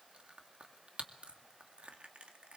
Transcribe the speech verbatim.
(no speech)